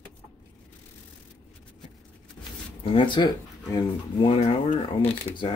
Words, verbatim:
And that's it. In one hour, almost exactly.